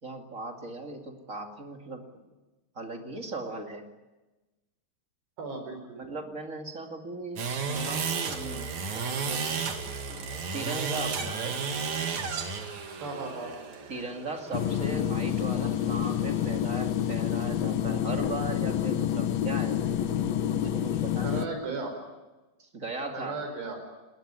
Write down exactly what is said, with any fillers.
क्या बात है यार, ये तो काफी मतलब अलग ही सवाल है। हाँ बिल्कुल। मतलब मैंने ऐसा कभी सुना ही नहीं है। तिरंगा अपना राइट। हाँ हाँ हाँ। तिरंगा सबसे हाइट वाला कहाँ पे फहराया फहराया जाता है, हर बार या फिर मतलब क्या है, मुझको कुछ बता सकते फहराया गया। हो? गया था। फहराया गया।